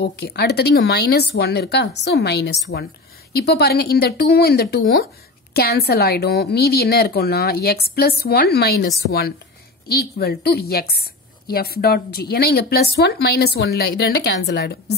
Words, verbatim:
Okay, அடுத்தது இங்க minus one இருக்கா, சோ மைனஸ் ஒன். இப்போ பாருங்க இந்த டூவும் இந்த டூவும் கேன்சல் ஆயிடும். மீதி என்ன இருக்கும்னா X plus one minus one equal to X F dot G. ஏன்னா இங்க பிளஸ் ஒன் மைனஸ் ஒன்ல இது ரெண்டும் கேன்சல் ஆயிடும்.